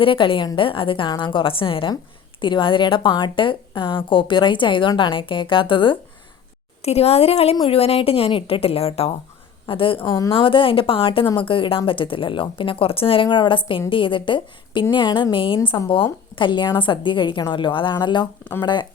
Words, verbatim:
തിരുവാതിര കളിയുണ്ട്, അത് കാണാം കുറച്ച് നേരം. തിരുവാതിരയുടെ പാട്ട് കോപ്പിറൈറ്റ് ആയതുകൊണ്ടാണ് കേൾക്കാത്തത്. തിരുവാതിര കളി മുഴുവനായിട്ട് ഞാൻ ഇട്ടിട്ടില്ല കേട്ടോ. അത് ഒന്നാമത് അതിൻ്റെ പാട്ട് നമുക്ക് ഇടാൻ പറ്റത്തില്ലല്ലോ. പിന്നെ കുറച്ച് നേരം കൂടെ അവിടെ സ്പെൻഡ് ചെയ്തിട്ട് പിന്നെയാണ് മെയിൻ സംഭവം, കല്യാണ സദ്യ കഴിക്കണമല്ലോ. അതാണല്ലോ നമ്മുടെ